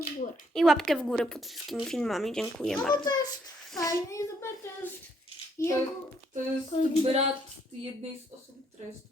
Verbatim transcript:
w górę. I łapkę w górę pod wszystkimi filmami. Dziękuję no, bardzo. No to jest fajne. Zobacz, to jest jego... To, to jest brat jednej z osób, która jest